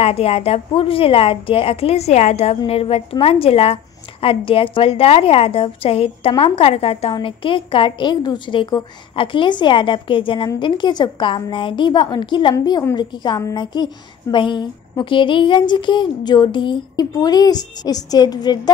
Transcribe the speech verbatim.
यादव, पूर्व जिला अध्यक्ष अखिलेश यादव, निवर्तमान जिला अध्यक्ष बलदार यादव सहित तमाम कार्यकर्ताओं ने केक काट एक दूसरे को अखिलेश यादव के जन्मदिन की शुभकामनाएं दी व उनकी लंबी उम्र की कामना की। वहीं मुकेरीगंज के जोधी की पूरी स्थित वृद्धा